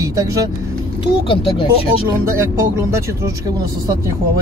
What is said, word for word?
Także tłukam tego jak sieczkę. Jak pooglądacie troszeczkę u nas ostatnie Huawei